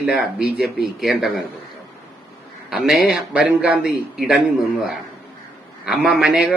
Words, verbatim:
ഇല്ല B J P കേന്ദ്ര നേതൃത്വം. അന്നേ വരുൺ ഗാന്ധി ഇടഞ്ഞു നിന്നതാണ്. അമ്മ മനേക